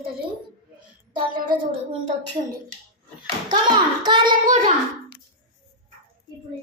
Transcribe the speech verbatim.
దాంట్లో కూడా చూడు ఇంత వచ్చింది. కమాన్ కార్లకు పోదాం. ఇప్పుడు